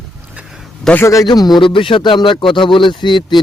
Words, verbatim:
দর্শক, একজন মুরব্বীর সাথে আমরা কথা বলেছি।